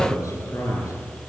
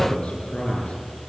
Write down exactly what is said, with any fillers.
Right.